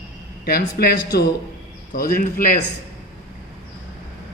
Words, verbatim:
tens place to thousand place